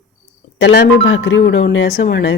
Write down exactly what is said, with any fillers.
त्याला आम्ही भाकरी उडवणे असं म्हणायचो.